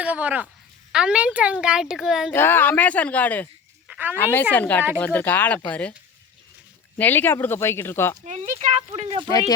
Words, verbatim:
போறோம் அமேசான் காட்டுக்கு வந்து அமேசான் காடு அமேசான் காட்டுக்கு வந்திருக்க ஆளை பாரு. நெல்லிக்காய் பிடுங்க போய்கிட்டு இருக்கோம். நெல்லிக்காய் பிடுங்க போய்